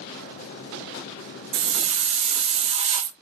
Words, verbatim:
(no speech)